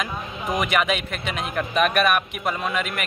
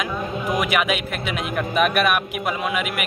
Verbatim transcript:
तो ज़्यादा इफेक्ट नहीं करता। अगर आपकी पल्मोनरी में